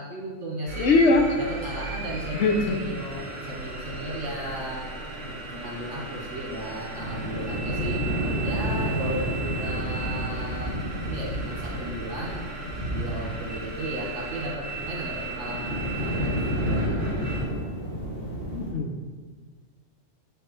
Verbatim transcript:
Tapi untungnya sih Iya. dapet arahan dari senior senior senior-senior yang mengambil aku sih ya, alhamdulillahnya sih ya walaupun eee, ya cuma satu bulan, ya walaupun begitu ya tapi dapat lumayan dapat pengalaman. Mhm.